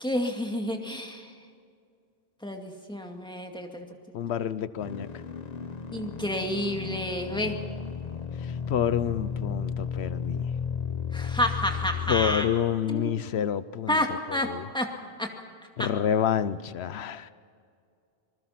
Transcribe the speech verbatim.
¿Qué tradición? Eh, tac, tac, tac, Un tac. barril de coñac. Increíble. Ve. Por un punto perdí. Por un mísero punto perdí. Revancha.